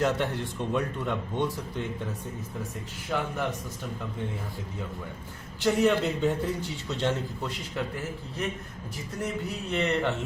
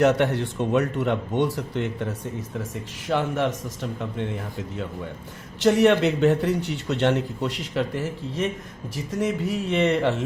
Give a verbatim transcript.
जाता है, जिसको वर्ल्ड टूर आप बोल सकते हो एक तरह से। इस तरह से एक शानदार सिस्टम कंपनी ने यहाँ पे दिया हुआ है। चलिए अब एक बेहतरीन चीज़ को जानने की कोशिश करते हैं कि ये जितने भी ये